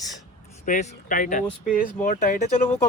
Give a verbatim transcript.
Space tight है, वो space बहुत टाइट है। चलो वो